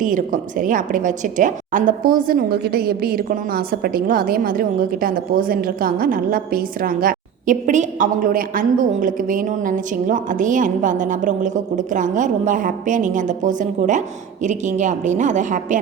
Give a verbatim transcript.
இருக்கும். சரியா? அப்படி வச்சுட்டு அந்த பர்சன் உங்ககிட்ட எப்படி இருக்கணும்னு ஆசைப்பட்டீங்களோ அதே மாதிரி உங்ககிட்ட அந்த பர்சன் இருக்காங்க, நல்லா பேசுகிறாங்க. எப்படி அவங்களுடைய அன்பு உங்களுக்கு வேணும்னு நினச்சிங்களோ அதே அன்பு அந்த நபர் உங்களுக்கு கொடுக்குறாங்க. ரொம்ப ஹாப்பியாக நீங்கள் அந்த பர்சன் கூட இருக்கீங்க அப்படின்னா அதை ஹாப்பியாக